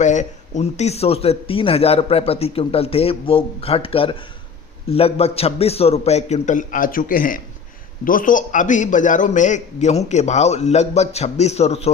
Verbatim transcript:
उनतीस सौ से तीन हज़ार रुपये प्रति क्विंटल थे, वो घटकर लगभग छब्बीस सौ रुपये क्विंटल आ चुके हैं। दोस्तों अभी बाज़ारों में गेहूं के भाव लगभग छब्बीस सौ